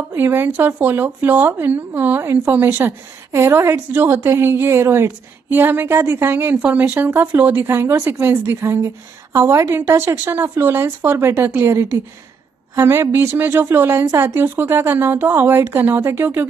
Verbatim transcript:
Events और follow flow of information. Arrowheads जो होते हैं ये एरोहेड्स ये हमें क्या दिखाएंगे, इंफॉर्मेशन का फ्लो दिखाएंगे और सीक्वेंस दिखाएंगे। Avoid intersection of flow lines for better clarity. हमें बीच में जो फ्लो लाइंस आती है उसको क्या करना होता है, अवॉइड करना होता है। क्यों? क्योंकि